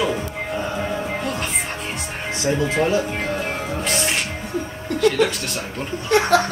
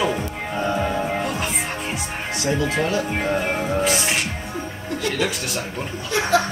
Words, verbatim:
Uh, what the fuck is that? Disabled toilet? Uh, she looks disabled.